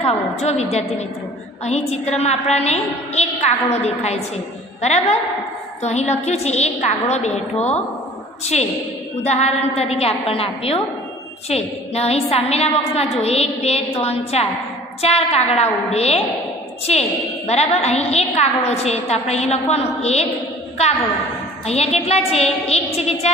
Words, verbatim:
થવો. જો વિદ્યાર્થી મિત્રો, અહીં ચિત્રમાં આપણને એક કાગડો દેખાય છે, બરાબર. તો અહીં લખ્યું છે એક કાગડો બેઠો છે, ઉદાહરણ તરીકે આપણને આપ્યું છે. ને અહીં સામેના બોક્સમાં જો એક બે ત્રણ ચાર ચાર કાગડા ઉડે છે, બરાબર. અહીં એક કાગડો છે તો આપણે અહીં લખવાનું એક કાગડો. અહીંયા કેટલા છે? એક છે કે ચાર?